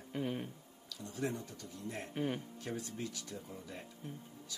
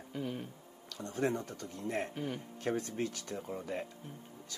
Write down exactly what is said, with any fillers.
うん、あの船乗った時にね、うん、キャベツビーチってところで、うん、